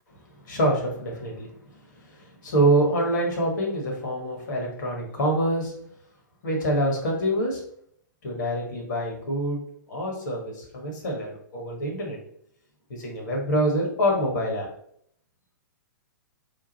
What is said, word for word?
Sure, sure, definitely. So, online shopping is a form of electronic commerce which allows consumers to directly buy good or service from a seller over the internet using a web browser or mobile app.